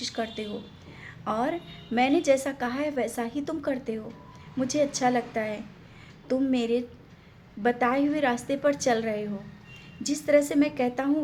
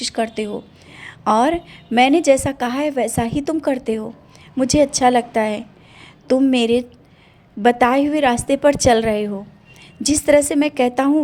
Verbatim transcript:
कोशिश करते हो और मैंने जैसा कहा है वैसा ही तुम करते हो। मुझे अच्छा लगता है, तुम मेरे बताए हुए रास्ते पर चल रहे हो। जिस तरह से मैं कहता हूँ